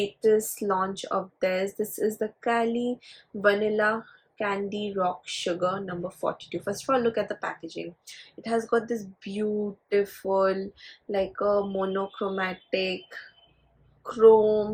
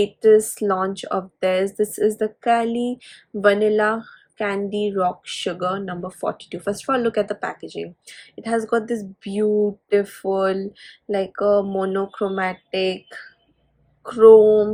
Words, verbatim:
latest launch of theirs. This is the Kylie Vanilla Candy Rock Sugar number forty-two. First of all, look at the packaging. It has got this beautiful, like a monochromatic chrome